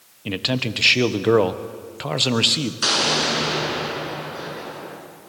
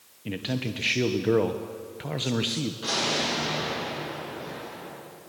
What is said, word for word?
In attempting to shield the girl, Tarzan received